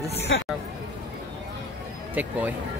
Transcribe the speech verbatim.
Thick boy.